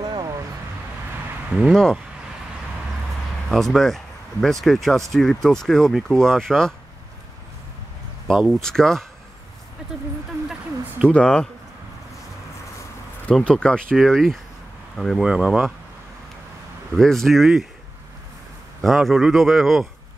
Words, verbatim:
No. A sme v mestskej časti Liptovského Mikuláša. Palúcka. A to by tam také musí. Tu dá. V tomto kaštieli, tam je moja mama, väznili nášho ľudového